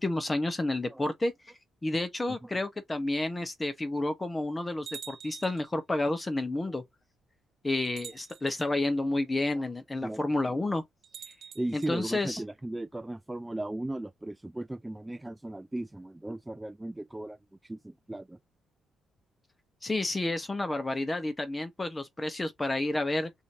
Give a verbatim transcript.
últimos años en el deporte. Y de hecho, uh-huh. creo que también este, figuró como uno de los deportistas mejor pagados en el mundo. Eh, est- le estaba yendo muy bien en, en la claro. Fórmula uno. Y entonces, sí, lo que pasa es que la gente que corre en Fórmula uno, los presupuestos que manejan son altísimos, entonces realmente cobran muchísima plata. Sí, sí, es una barbaridad. Y también pues los precios para ir a ver